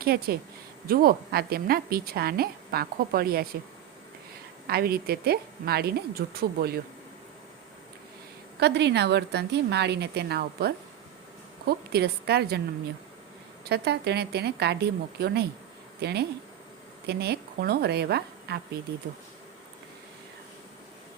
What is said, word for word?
ખેંચે. જુઓ, આ તેમના પીછા અને પાંખો પડ્યા છે. આવી રીતે તે માળીને જૂઠું બોલ્યો. કદરીના વર્તનથી માળીને તેના ઉપર ખૂબ તિરસ્કાર જન્મ્યો. છતાં તેણે તેને કાઢી મૂક્યો નહીં. તેણે તેને એક ખૂણો રહેવા આપી દીધો.